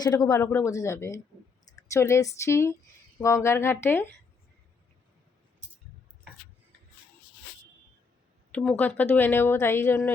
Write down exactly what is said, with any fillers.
সেটা খুব ভালো করে বোঝা যাবে। চলে এসেছি গঙ্গার ঘাটে, একটু মুখ হাত পা ধুয়ে নেবো, তাই জন্য